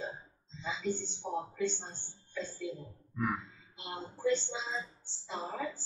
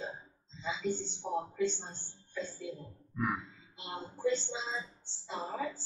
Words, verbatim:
Uh, this is for Christmas festival. Mm. Uh, Christmas starts